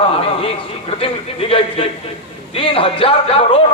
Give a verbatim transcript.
कृत्रिम दी गई थी तीन हजार करोड़